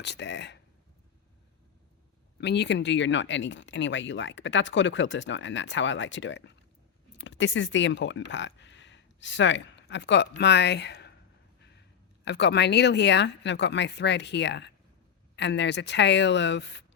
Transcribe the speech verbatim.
there. I mean, you can do your knot any, any way you like, but that's called a quilter's knot, and that's how I like to do it. But this is the important part. So I've got my, I've got my needle here, and I've got my thread here, and there's a tail of